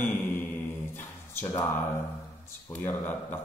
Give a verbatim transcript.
c'è da, si può dire da, da